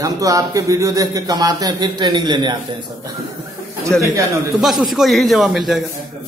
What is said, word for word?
हम तो आपके वीडियो देख के कमाते हैं, फिर ट्रेनिंग लेने आते हैं सर। चलिए, तो बस उसको यही जवाब मिल जाएगा।